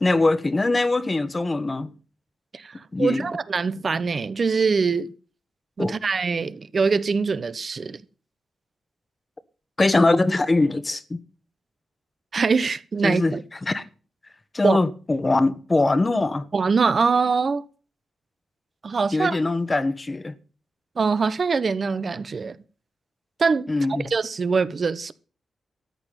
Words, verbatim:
networking， 但是 networking 有中文吗？我觉得很难翻诶、欸，就是不太有一个精准的词。可以想到一个台语的词，台语哪一个？叫做博博诺。博诺哦，好像有一点那种感觉。哦，好像有点那种感觉，但台语这个词我也不是很熟。